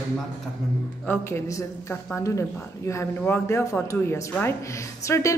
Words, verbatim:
Kathmandu. Okay, this is Kathmandu, Nepal. You have been worked there for two years, right? Yes. So tell